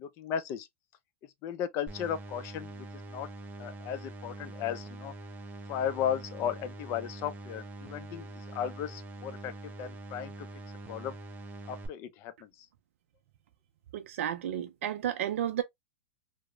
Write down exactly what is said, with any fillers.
looking message. It's built a culture of caution, which is not uh, as important as you know firewalls or antivirus software. Preventing is always more effective than trying to fix a problem after it happens. Exactly. At the end of the